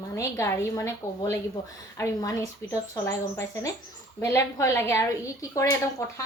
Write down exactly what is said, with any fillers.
মানে গাড়ী মানে ক'ব লাগিব আৰু ইমান স্পীডত চলাই গম পাইছেনে বেলেগ ভয় লাগে আৰু ই কি কৰে একদম কথা